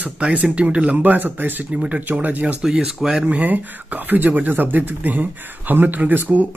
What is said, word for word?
सत्ताईस सेंटीमीटर लंबा है, सत्ताईस सेंटीमीटर चौड़ा। जी हाँ, तो ये स्क्वायर में है, काफी जबरदस्त आप देख सकते हैं। हमने तुरंत इसको